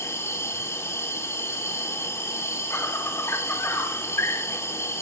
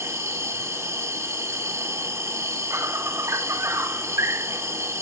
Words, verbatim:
(no speech)